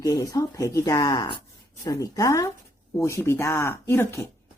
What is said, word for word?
두 개 해서 백이다. 그러니까 오십이다. 이렇게